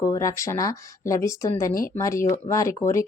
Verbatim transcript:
రక్షణ లభిస్తుందని మరియు వారి కోరిక